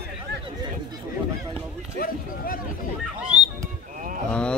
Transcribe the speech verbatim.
Uh,